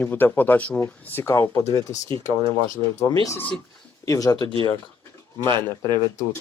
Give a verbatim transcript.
Мені буде в подальшому цікаво подивитися, скільки вони важили в два місяці. І вже тоді, як в мене приведуть